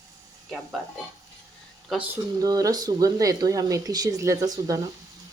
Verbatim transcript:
क्या बात आहे, का सुंदर सुगंध येतो ह्या मेथी शिजल्याचा सुद्धा ना.